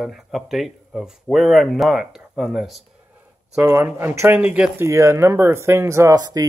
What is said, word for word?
An update of where I'm not on this. So I'm, I'm trying to get the uh, number of things off the